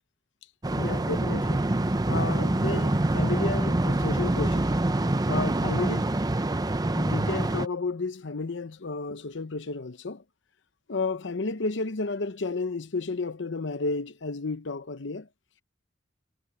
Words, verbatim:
Definitely. Uh, then family and social pressure. Uh, family, we can talk about this family and uh, social pressure also. Uh, family pressure is another challenge, especially after the marriage, as we talked earlier.